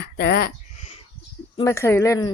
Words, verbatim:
แต่ว่าไม่เคยเล่น